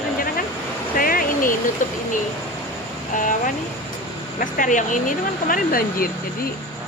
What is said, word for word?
rencana kan saya ini nutup ini uh, apa nih laster yang ini itu kan kemarin banjir, jadi